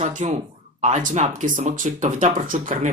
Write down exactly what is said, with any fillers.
साथियों, आज मैं आपके समक्ष एक कविता प्रस्तुत करने